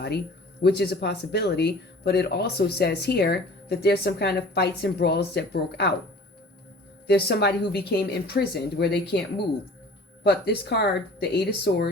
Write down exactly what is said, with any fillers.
body, which is a possibility, but it also says here that there's some kind of fights and brawls that broke out. There's somebody who became imprisoned where they can't move. But this card, the Eight of Swords,